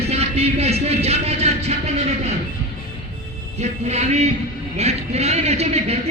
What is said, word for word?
Team का score ज्यादा छप्पन रनों पर। ये पुरानी मैच पुराने मैचों में गलती